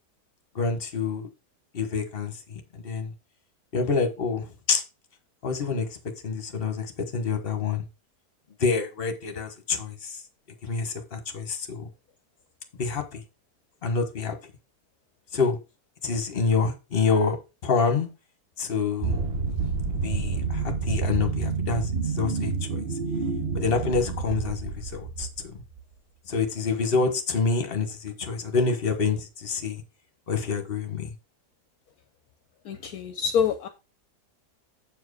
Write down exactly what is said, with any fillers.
grant you a vacancy, and then you'll be like, oh, I was even expecting this one, I was expecting the other one. There, right there, that's a choice. You're giving yourself that choice to be happy and not be happy. So it is in your in your palm to be happy and not be happy. That's it. It's also a choice. But then happiness comes as a result too. So it is a result to me and it is a choice. I don't know if you have anything to say or if you agree with me. Okay, so